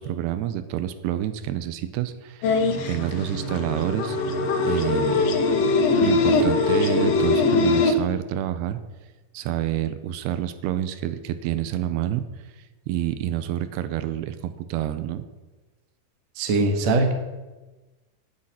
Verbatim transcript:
programas, de todos los plugins que necesitas, tengas los instaladores. Eh, lo importante de todo eso también es saber trabajar, saber usar los plugins que, que tienes a la mano y, y no sobrecargar el, el computador, ¿no? Sí, ¿sabes?